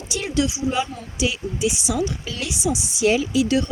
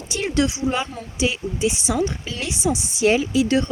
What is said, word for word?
Inutile de vouloir monter ou descendre, l'essentiel est de